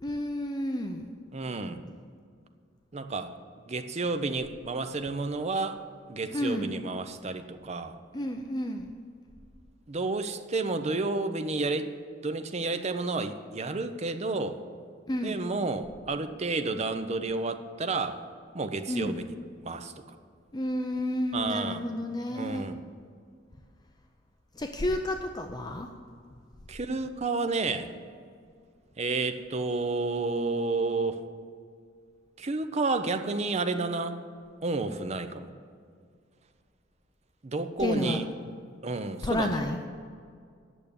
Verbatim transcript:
うーん。うん。なんか月曜日に回せるものはう月曜日にん。回したりとか、うんうん。どうしても土曜日にやり、土日にやりたいものはやるけど、でうん。もある程度段取り終わったらもう月曜日にうん。回すとか。うーん、なるほどああ、うね。ん。じゃあ休暇とかは？休暇はね、えーっと、休暇は逆にあれだな。オンオフないかも。どこっていうのはに、うん、そうだね。取らない？